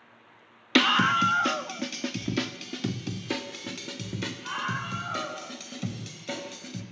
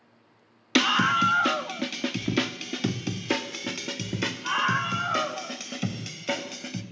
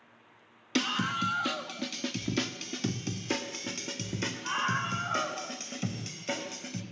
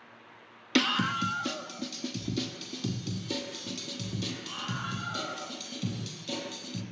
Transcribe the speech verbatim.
(no speech)